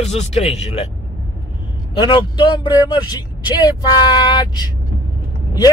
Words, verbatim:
Sunt strângile. În octombrie, mă, și ce faci?